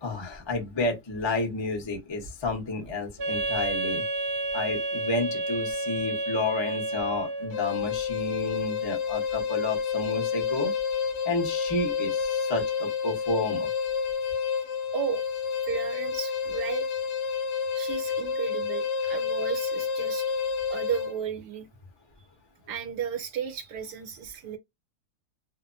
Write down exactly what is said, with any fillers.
Uh, I bet live music is something else entirely. I went to see Florence uh, the Machine a couple of summers ago, and she is such a performer. Oh, Florence, well, she's incredible. Her voice is just otherworldly, and the stage presence is lit.